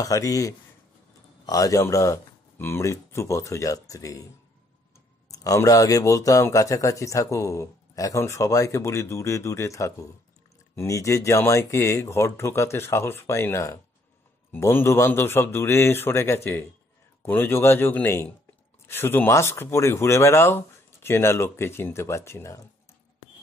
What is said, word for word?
হারিয়ে আজ আমরা মৃত্যু পথযাত্রী। আমরা আগে বলতাম কাছাকাছি থাকো, এখন সবাইকে বলি দূরে দূরে থাকো। নিজের জামাইকে ঘর ঢোকাতে সাহস পাই না, বন্ধু বান্ধব সব দূরে সরে গেছে, কোনো যোগাযোগ নেই, শুধু মাস্ক পরে ঘুরে বেড়াও, চেনা লোককে চিনতে পারছি না।